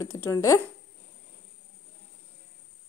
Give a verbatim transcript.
എടുത്തിട്ടുണ്ട്.